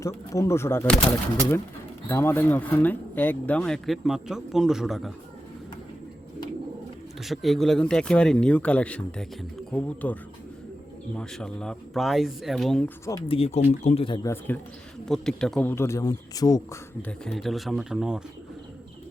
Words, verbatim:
মাত্র পনেরোশো টাকা হলে কালেকশন করবেন, দামাদামি অপশন নেই, একদম এক রেট মাত্র পনেরোশো টাকা। দর্শক এইগুলো কিন্তু একেবারে নিউ কালেকশন, দেখেন কবুতর মাশাআল্লাহ, প্রাইস এবং সব দিকে কম কমতে থাকবে আজকের প্রত্যেকটা কবুতর। যেমন চোখ দেখেন, এটা হলো সামনে একটা নর,